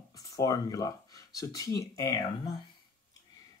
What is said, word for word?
formula. So T M